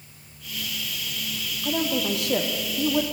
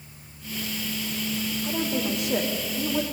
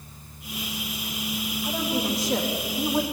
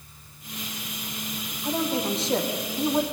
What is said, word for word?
I don't think I should. You would...